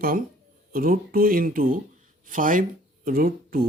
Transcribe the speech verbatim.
পাম root two into five root two